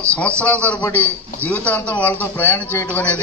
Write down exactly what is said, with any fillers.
సంవత్సరాల తరబడి జీవితాంతం వాళ్ళతో ప్రయాణం చేయడం అనేది